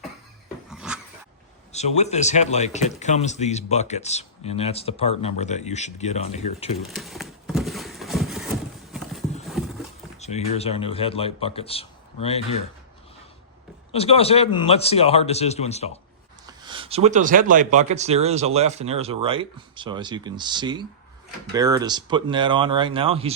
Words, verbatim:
So with this headlight kit comes these buckets, and that's the part number that you should get onto here too. So here's our new headlight buckets right here. Let's go ahead and let's see how hard this is to install. So with those headlight buckets, there is a left and there's a right. So as you can see, Barrett is putting that on right now. He's